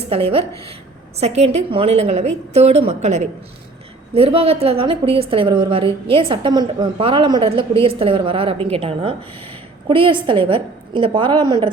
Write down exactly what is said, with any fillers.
தலைவர், செகண்டு மாநிலங்களவை, தேர்டு மக்களவை. நிர்வாகத்தில் தானே குடியரசுத் தலைவர் வருவார். ஏன் சட்டமன்ற பாராளுமன்றத்தில் குடியரசுத் தலைவர் வராரு அப்படின்னு கேட்டாங்கன்னா, குடியரசுத் தலைவர் இந்த பாராளுமன்றத்தில்